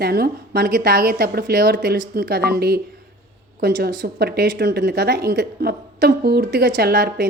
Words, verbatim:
వేస్తాను. మనకి తాగేటప్పుడు ఫ్లేవర్ తెలుస్తుంది కదండి, కొంచెం సూపర్ టేస్ట్ ఉంటుంది కదా. ఇంకా మొత్తం పూర్తిగా చల్లారిపోయింది.